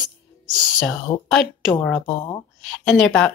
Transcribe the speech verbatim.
So adorable. And they're about